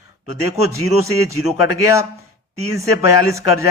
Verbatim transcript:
तो देखो जीरो से ये जीरो कट गया, तीन से बयालीस कट जाए